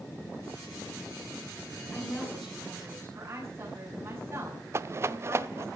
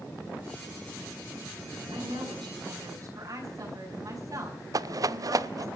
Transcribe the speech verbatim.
I know what you others, for I suffered myself, and God has